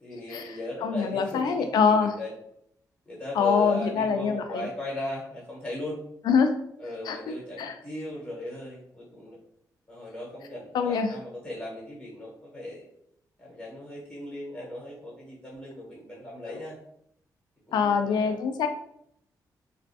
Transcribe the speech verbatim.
Thì nhớ Công là nhận đi là phá du lịch vậy thì ờ. mình đấy, người ta Ồ, vừa thì ra đi là bộ như một vậy. quãng quay ra lại không thấy luôn. À há. Ờ, mọi thứ chạy mất tiêu rồi ơi, cuối cùng mà hồi đó công nhận Công làm sao nhận. mà có thể làm những cái việc nó có vẻ cảm giác nó hơi thiêng liêng, à, nó hơi có cái gì tâm linh mà mình vẫn làm lấy ha. Thì cũng rất Ờ, yeah, là chính xác.